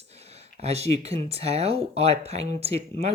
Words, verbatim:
As you can tell, I painted most